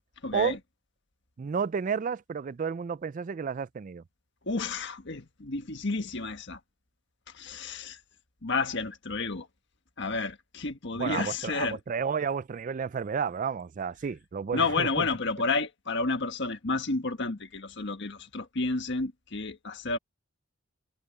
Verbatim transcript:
Ok. O no tenerlas, pero que todo el mundo pensase que las has tenido. Uf, es dificilísima esa. Va hacia nuestro ego. A ver, ¿qué Bueno, a podría vuestro, a ser? vuestro ego y a vuestro nivel de enfermedad, pero vamos, o sea, sí, lo puedes. No, bueno, bueno, pero por ahí para una persona es más importante que los, lo que los otros piensen que hacer